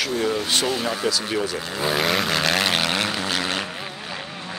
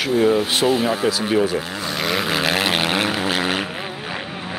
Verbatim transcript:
jsou v nějaké symbioze.